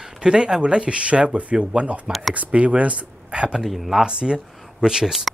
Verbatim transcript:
Today I would like to share with you one of my experience happening in last year, which is